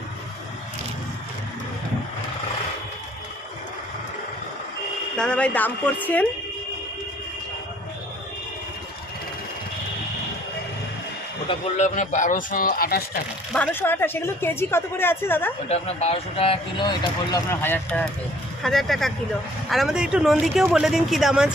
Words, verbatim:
দাদাভাই দাম করছেন। ওটা বললো আপনার বারোশো আঠাশ টাকা। বারোশো আঠাশ। এগুলো কেজি কত করে আছে দাদা? ওটা আপনার বারোশো টাকা কিলো, এটা বললো আপনার হাজার টাকা কেজি। হাজার টাকা কিলো। আর আমাদের একটু নন্দীকেও বলে দিন কি দাম আছে।